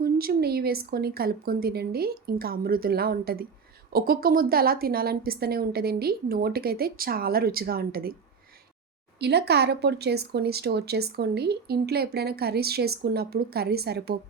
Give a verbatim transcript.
కొంచెం నెయ్యి వేసుకొని కలుపుకొని తినండి, ఇంకా అమృతంలా ఉంటుంది. ఒక్కొక్క ముద్ద అలా తినాలనిపిస్తూనే ఉంటుందండి. నోటికైతే చాలా రుచిగా ఉంటుంది. ఇలా కారపొడి చేసుకొని స్టోర్ చేసుకోండి. ఇంట్లో ఎప్పుడైనా కర్రీస్ చేసుకున్నప్పుడు కర్రీ సరిపో